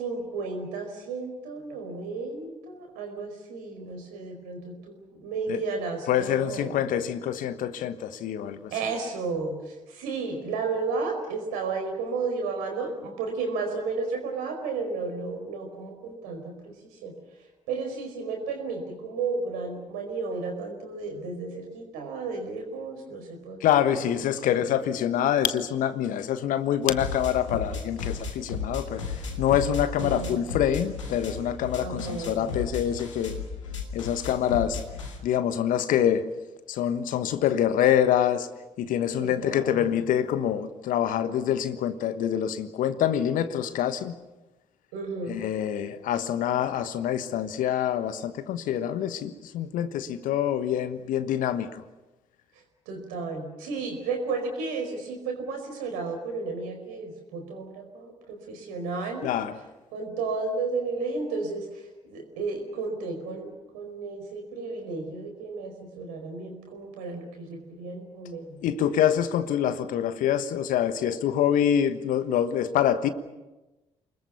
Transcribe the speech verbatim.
cincuenta, ciento noventa, algo así, no sé, de pronto tú me guiarás. Eh, puede ser un cincuenta y cinco, ciento ochenta, sí, o algo así. Eso, sí, la verdad estaba ahí como divagando, porque más o menos recordaba, pero no, lo, no como con tanta precisión. Pero sí, sí me permite como gran maniobra, tanto de, desde cerquita, de lejos, no sé por qué. Claro, y si dices que eres aficionada, esa es una, mira, esa es una muy buena cámara para alguien que es aficionado, pero no es una cámara full frame, pero es una cámara con sensor A P S S, que esas cámaras, digamos, son las que son son súper guerreras, y tienes un lente que te permite como trabajar desde, el cincuenta, desde los cincuenta milímetros casi, Uh-huh. eh, hasta, una, hasta una distancia bastante considerable. Sí, es un lentecito bien, bien dinámico. Total. Sí, recuerdo que eso sí fue como asesorado por una amiga que es fotógrafa profesional, claro, con todas las de mi ley, entonces eh, conté con, con ese privilegio de que me asesorara bien como para lo que yo quería en el momento. ¿Y tú qué haces con tus, las fotografías? O sea, si es tu hobby, lo, lo, ¿es para ti?